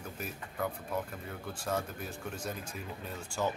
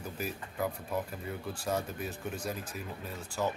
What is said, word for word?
They'll be Bradford Park can be a good side. They'll be as good as any team up near the top.